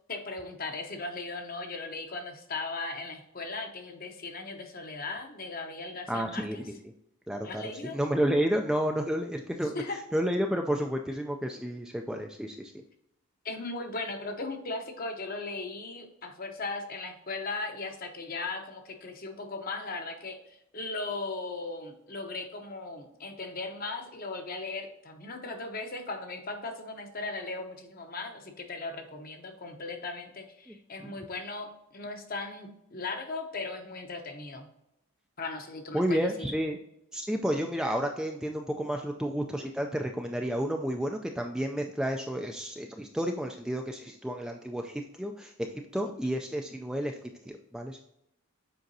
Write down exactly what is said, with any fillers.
Te preguntaré si lo has leído o no. Yo lo leí cuando estaba en la escuela, que es el de Cien años de soledad, de Gabriel García Ah, sí, sí, Márquez. sí. Claro, ¿Lo has claro, sí. leído? No me lo he leído, no, no lo he, es que no, no lo he leído, pero por supuestísimo que sí sé cuál es, sí, sí, sí. Es muy bueno, creo que es un clásico. Yo lo leí a fuerzas en la escuela y hasta que ya como que crecí un poco más, la verdad que lo logré como entender más y lo volví a leer también otras dos veces. Cuando me impacta haciendo una historia la leo muchísimo más, así que te lo recomiendo completamente. Es muy bueno, no es tan largo, pero es muy entretenido. Ahora no sé si tú me Muy puedes bien, decir. sí. Sí, pues yo, mira, ahora que entiendo un poco más lo, tus gustos y tal, te recomendaría uno muy bueno que también mezcla eso, es, es histórico, en el sitio que se sitúa en el antiguo Egipcio, Egipto, y ese Sinué el egipcio, ¿vale?